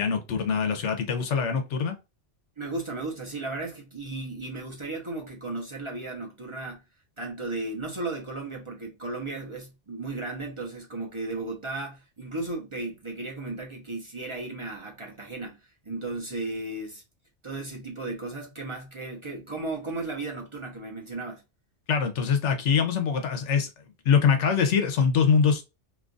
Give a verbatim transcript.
nocturna de la ciudad. ¿A ti te gusta la vida nocturna? Me gusta, me gusta, sí, la verdad es que y, y me gustaría como que conocer la vida nocturna tanto de, no solo de Colombia, porque Colombia es, es muy grande, entonces como que de Bogotá, incluso te, te quería comentar que quisiera irme a, a Cartagena, entonces todo ese tipo de cosas, ¿qué más? ¿Qué, qué, cómo, cómo es la vida nocturna que me mencionabas? Claro, entonces aquí, digamos, en Bogotá, es, es- lo que me acabas de decir son dos mundos